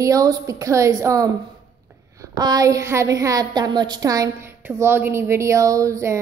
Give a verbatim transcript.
videos because um I haven't had that much time to vlog any videos and